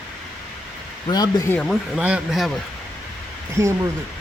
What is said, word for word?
grabbed the hammer, and I happen to have a hammer that